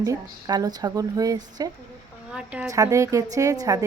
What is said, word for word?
কালো ছাগল হয়ে এসছে, ছাদে গেছে, ছাদে